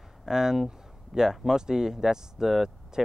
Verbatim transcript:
And yeah, mostly that's the